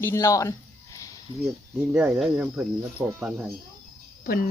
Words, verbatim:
ดินร้อนดินได้แล้วยังเพิ่นแล้วพอปานให้เพิ่น